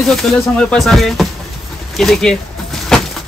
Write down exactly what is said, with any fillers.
तो कलर्स हमारे पास आ गए, ये देखिए